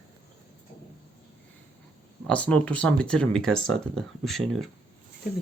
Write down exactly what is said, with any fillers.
Aslında otursam bitiririm birkaç saate de. Üşeniyorum.